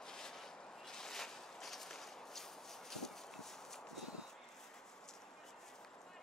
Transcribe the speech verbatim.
(no speech)